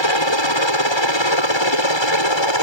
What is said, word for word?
(no speech)